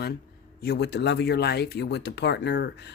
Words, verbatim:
You're with the love of your life. You're with the partner